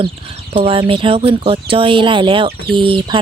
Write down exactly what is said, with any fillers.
เพราะว่าแม่เฒ่าเพิ่นก็จ้อยหลายแล้วที่